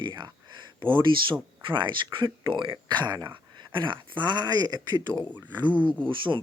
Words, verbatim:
ဒီဟာ body of Christ ခရစ်တော်ရဲ့ခန္ဓာအဲ့ဒါသားရဲ့အဖြစ်တော်ကိုလူကိုစွန့်